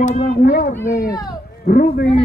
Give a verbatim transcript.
Cuadrangular de Rudy.